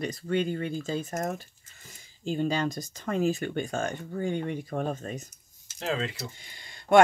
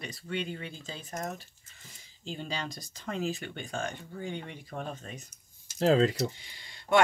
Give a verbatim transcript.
It's really, really detailed, even down to tiniest little bits like that. It's really, really cool. I love these. Yeah, really cool.